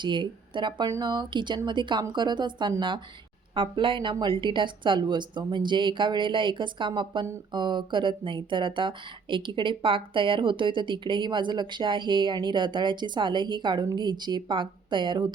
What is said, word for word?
आहे. तर आपण किचनमध्ये काम करत असताना आपला आहे ना मल्टीटास्क चालू असतो, म्हणजे एका वेळेला एकच काम आपण अ, करत नाही. तर आता एकीकडे पाक तयार होतोय तर तिकडेही माझं लक्ष आहे आणि रताळ्याची सालही काढून घ्यायची, पाक तयार होतो